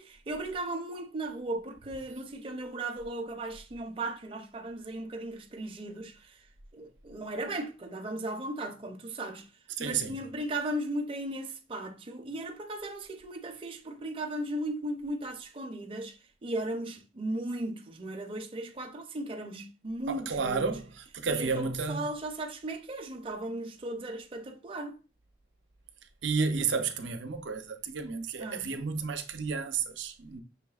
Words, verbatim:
Eu brincava muito na rua, porque no sítio onde eu morava logo abaixo tinha um pátio, nós ficávamos aí um bocadinho restringidos. Não era bem, porque andávamos à vontade, como tu sabes. Sim, mas sim. Tinha, brincávamos muito aí nesse pátio e era por acaso era um sítio muito fixe, porque brincávamos muito, muito, muito às escondidas e éramos muitos, não era dois, três, quatro ou cinco, éramos muitos. Ah, claro, muitos. Porque e havia muita... O pessoal já sabes como é que é, juntávamos todos, era espetacular. E, e sabes que também havia uma coisa, antigamente, que ah. havia muito mais crianças